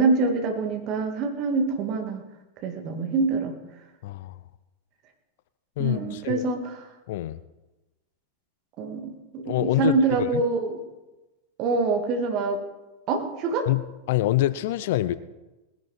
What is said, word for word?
강남 지역이다 보니까 사람이 더 많아. 그래서 너무 힘들어. 아, 음, 음, 혹시, 그래서 어, 어, 어, 이 언제 출근해? 사람들하고 어 그래서 막 어? 휴가? 언, 아니, 언제 출근 시간이 몇,